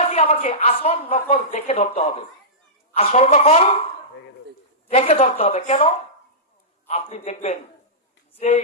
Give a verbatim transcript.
আমাকে আসল নকল দেখে ধরতে হবে, আসল নকল দেখে ধরতে হবে। কেন? আপনি দেখবেন যে